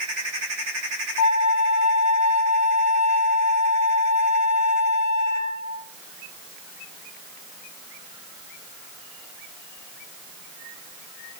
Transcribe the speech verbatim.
(no speech)